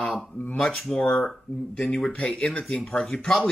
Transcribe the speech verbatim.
uh, much more than you would pay in the theme park. You'd probably